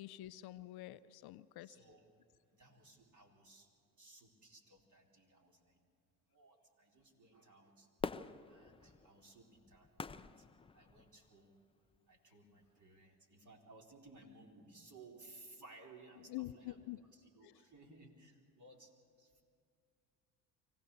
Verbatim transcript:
issue somewhere, some crest. So that was so I was so pissed off that day. I was like, what? I just went out and I was so bitter that I went home. I told my parents. In fact, I was thinking my mom would be so fiery and stuff like that because you know. But